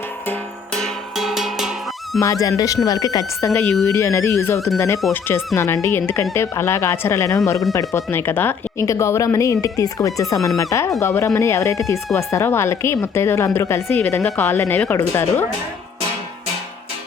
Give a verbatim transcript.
మా జనరేషన్ వాళ్ళకి ఖచ్చితంగా ఈ వీడియో అనేది యూజ్ అవుతుందనే పోస్ట్ చేస్తున్నానండి. ఎందుకంటే అలాగ ఆచారాలు అనేవి మరుగున పడిపోతున్నాయి కదా. ఇంకా గౌరమ్మని ఇంటికి తీసుకువచ్చేసామన్నమాట. గౌరమ్మని ఎవరైతే తీసుకువస్తారో వాళ్ళకి ముత్తైదువులు అందరూ కలిసి ఈ విధంగా కాళ్ళు అనేవి కడుగుతారు.